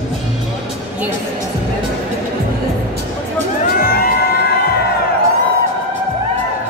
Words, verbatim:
Yes.